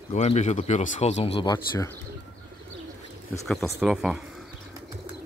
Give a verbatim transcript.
Gołębie się dopiero schodzą, zobaczcie. Jest katastrofa.